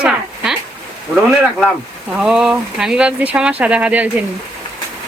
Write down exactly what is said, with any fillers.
হ্যাঁ উড়োনে রাখলাম। ও আমি ভাবছি সমস্যা দেখা দিয়েছেন।